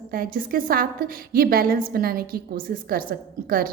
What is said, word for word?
सकता है, जिसके साथ ये बैलेंस बनाने की कोशिश कर सक कर